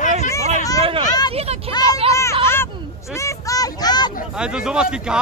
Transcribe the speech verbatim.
Hey, Leute! Die ihre Kinder werden haben! Schließt euch an! Also sowas geht gar nicht.